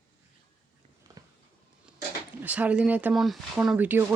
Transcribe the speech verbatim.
সারাদিনে তেমন কোনো ভিডিও